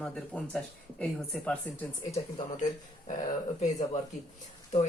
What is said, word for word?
আমাদের পঞ্চাশ, এই হচ্ছে পার্সেন্টেজ, এটা কিন্তু আমাদের পেয়ে যাবো আর কি। তো